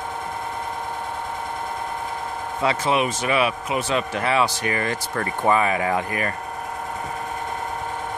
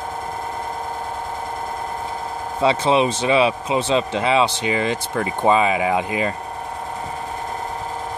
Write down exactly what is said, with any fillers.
If I close it up, close up the house here, it's pretty quiet out here.